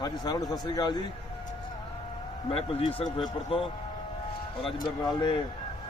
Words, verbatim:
ਹਾਂਜੀ ਸਾਰਿਆਂ ਨੂੰ ਸਤਿ ਸ੍ਰੀ ਅਕਾਲ ਜੀ। ਮੈਂ ਕੁਲਜੀਤ ਸਿੰਘ ਫਿਰੋਜ਼ਪੁਰ ਤੋਂ ਔਰ ਅੱਜ ਮੇਰੇ ਨਾਲ ਨੇ